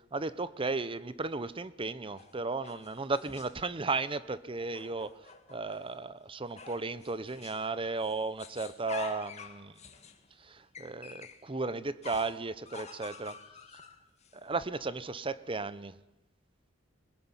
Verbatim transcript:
Ha detto ok, mi prendo questo impegno, però non, non datemi una timeline perché io eh, sono un po' lento a disegnare, ho una certa mh, eh, cura nei dettagli, eccetera, eccetera. Alla fine ci ha messo sette anni.